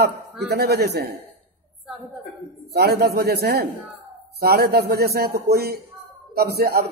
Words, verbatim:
कितने बजे से हैं? साढ़े दस बजे से हैं। साढ़े दस बजे से हैं तो कोई तब से अब